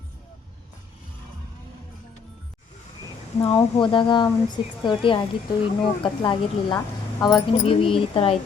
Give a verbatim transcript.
ನಾವು ಹೋದಾಗ ಒಂದು ಸಿಕ್ಸ್ ತರ್ಟಿ ಆಗಿತ್ತು, ಇನ್ನೂ ಕತ್ಲಾಗಿರಲಿಲ್ಲ. ಆವಾಗಿನ ವ್ಯೂ ಈ ಥರ ಇತ್ತು.